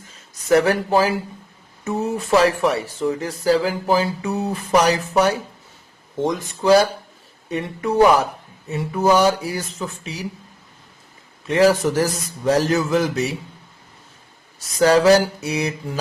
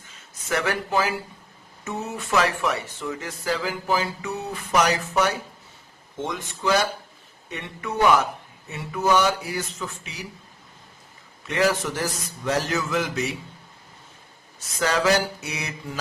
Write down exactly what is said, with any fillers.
seven point two five five. So it is seven point two five five whole square into r. Into r is fifteen. Clear? So this value will be seven eight nine.